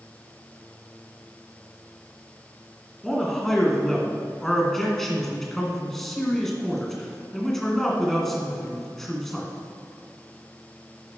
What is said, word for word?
On a higher level are objections which come from serious quarters, and which are not without sympathy with the true science.